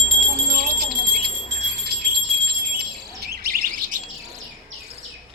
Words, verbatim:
(no speech)